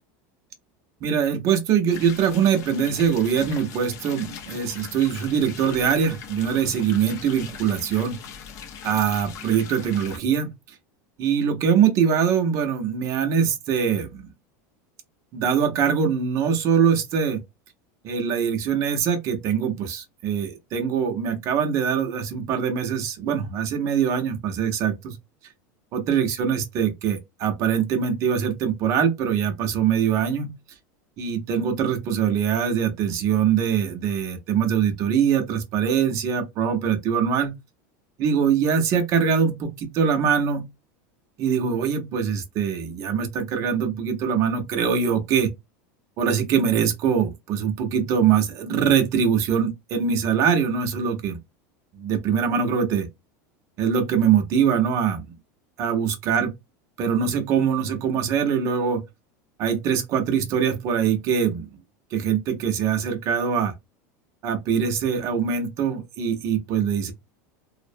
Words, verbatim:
Mira, el puesto, yo yo trabajo en una dependencia de gobierno, mi puesto es estoy soy director de área, de un área de seguimiento y vinculación a proyectos de tecnología. Y lo que me ha motivado, bueno, me han, este, dado a cargo no solo, este, eh, la dirección esa que tengo, pues, eh, tengo me acaban de dar hace un par de meses, bueno, hace medio año, para ser exactos, otra dirección, este, que aparentemente iba a ser temporal, pero ya pasó medio año. Y tengo otras responsabilidades de atención de de temas de auditoría, transparencia, programa operativo anual. Y digo, ya se ha cargado un poquito la mano y digo, oye, pues, este, ya me está cargando un poquito la mano, creo yo que ahora sí que merezco, pues, un poquito más retribución en mi salario, ¿no? Eso es lo que de primera mano creo que te es lo que me motiva, ¿no? A a buscar, pero no sé cómo, no sé cómo hacerlo. Y luego hay tres cuatro historias por ahí que que gente que se ha acercado a a pedir ese aumento y y, pues, le dice